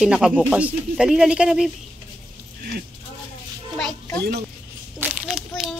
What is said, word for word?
Pinakabukas. Dali-dali ka na, baby. Ayun ang...